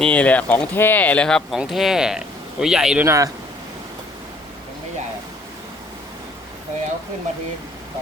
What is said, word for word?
นี่แหละของแท้เลยครับของแท้ตัวใหญ่ด้วยนะยังไม่ใหญ่เคยเอาขึ้นมาที